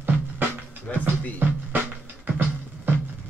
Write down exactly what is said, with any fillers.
So that's the B.